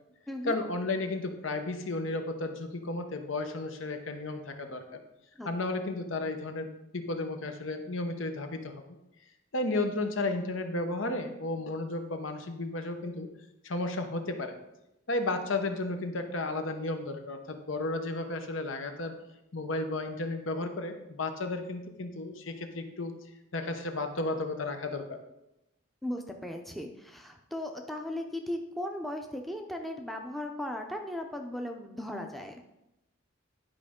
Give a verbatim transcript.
হুম, হুম। কারণ অনলাইনে কিন্তু প্রাইভেসি ও নিরাপত্তার ঝুঁকি কমাতে বয়স অনুসারে একটা নিয়ম থাকা দরকার। আর না আচ্ছা। হলে কিন্তু তারা এই ধরনের বিপদের মুখে আসলে নিয়মিতই ধাবিত হবে। তাই নিয়ন্ত্রণ ছাড়া ইন্টারনেট ব্যবহারে ও মনোযোগ বা মানসিক বিকাশেও কিন্তু সমস্যা হতে পারে। তাই বাচ্চাদের জন্য কিন্তু একটা আলাদা নিয়ম দরকার। অর্থাৎ বড়রা যেভাবে আসলে লাগাতার মোবাইল বা ইন্টারনেট ব্যবহার করে, বাচ্চাদের কিন্তু কিন্তু সেক্ষেত্রে একটু দেখা যাচ্ছে বাধ্যবাধকতা রাখা দরকার। বুঝতে পেরেছি। তো তাহলে কি ঠিক কোন বয়স থেকে ইন্টারনেট ব্যবহার করাটা নিরাপদ বলে ধরা যায়?